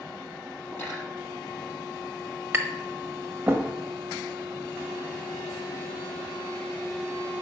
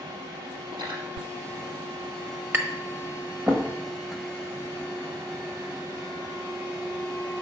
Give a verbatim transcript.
(no speech)